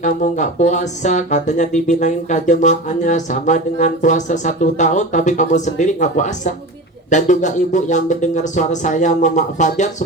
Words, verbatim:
kamu nggak puasa, katanya dibilangin ke jemaahnya sama dengan puasa satu tahun, tapi kamu sendiri nggak puasa. Dan juga ibu yang mendengar suara saya Mama Fajar,